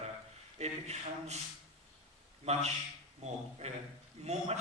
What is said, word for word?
it becomes much more, uh, more much